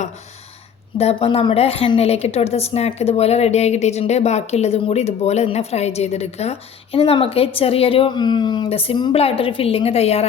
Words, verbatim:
ഇതപ്പോൾ നമ്മുടെ എണ്ണയിലേക്ക് ഇട്ട് കൊടുത്ത സ്നാക്ക് ഇതുപോലെ റെഡിയായി കിട്ടിയിട്ടുണ്ട്. ബാക്കിയുള്ളതും കൂടി ഇതുപോലെ തന്നെ ഫ്രൈ ചെയ്തെടുക്കുക. ഇനി നമുക്ക് ചെറിയൊരു സിമ്പിളായിട്ടൊരു ഫില്ലിങ് തയ്യാറാക്കാം.